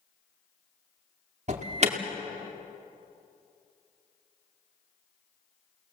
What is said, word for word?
(no speech)